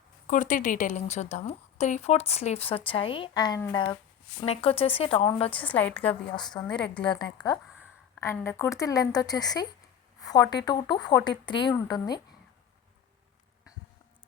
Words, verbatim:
Kurti detailing చూద్దాము. Three fourth sleeves వచ్చాయి and neck వచ్చేసి రౌండ్ వచ్చి స్లైట్గా వి వస్తుంది, regular neck. And kurti length వచ్చేసి forty two to forty three ఉంటుంది.